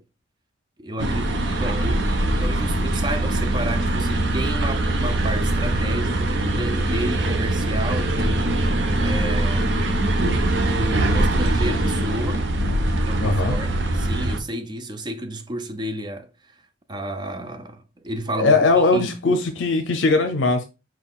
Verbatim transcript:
Eu acredito que bom, é justo que ele saiba separar que você tem uma, uma parte estratégica dele, comercial, é, estrangeira pessoa, de alguma forma. Sim, eu sei disso, eu sei que o discurso dele é. A, ele fala É, é, um, é um um pouquinho. discurso que, que chega nas massas.